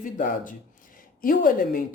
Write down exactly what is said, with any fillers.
atividade. E o elemento